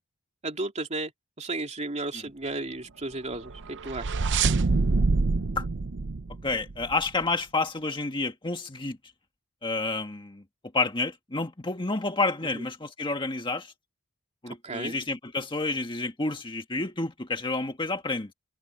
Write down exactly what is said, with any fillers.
Adultas, né, conseguem gerir melhor o seu Hum. dinheiro e as pessoas idosas. O que é que tu achas? Ok, eh, acho que é mais fácil hoje em dia conseguir ahm, poupar dinheiro. Não, pou- não poupar dinheiro, Uhum. mas conseguir organizar-te. Ok. Porque existem aplicações, existem cursos, existe o YouTube. Tu queres saber alguma coisa, aprende.